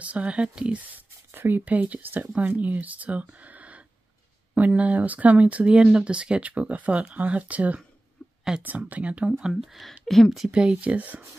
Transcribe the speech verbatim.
So I had these three pages that weren't used, so when I was coming to the end of the sketchbook I thought I'll have to add something. I don't want empty pages,